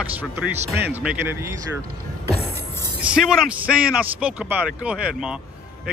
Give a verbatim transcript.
for three spins, making it easier. See what I'm saying? I spoke about it. Go ahead, Ma.